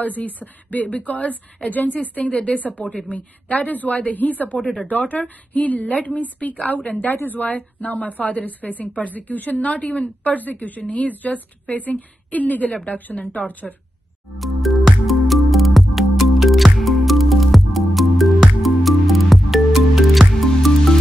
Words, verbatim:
He's, because agencies think that they supported me. That is why they, he supported a daughter. He let me speak out, and that is why now my father is facing persecution. Not even persecution. He is just facing illegal abduction and torture.